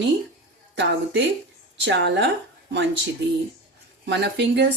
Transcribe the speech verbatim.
తాగితే చాలా మంచిది. మన ఫింగర్స్